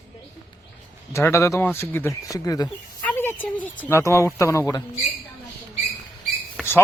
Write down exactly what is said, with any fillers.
ঝাড়াটা দে তোমার, শিগগির দে, শিগগির দে। আমি যাচ্ছি, আমি যাচ্ছি। না তোমার উঠতে হবে না উপরে।